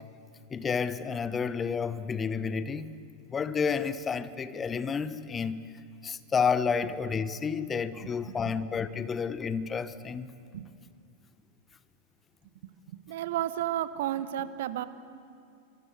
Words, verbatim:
It adds another layer of believability. Were there any scientific elements in Starlight Odyssey that you find particularly interesting? There was a concept about